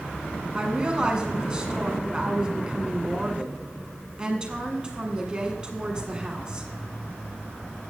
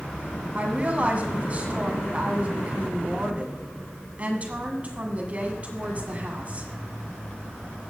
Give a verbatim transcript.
I realized with the storm that I was becoming morbid and turned from the gate towards the house.